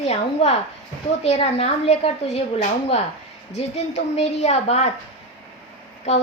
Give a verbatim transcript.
आऊँगा तो तेरा नाम लेकर तुझे बुलाऊंगा। जिस दिन तुम मेरी यह बात का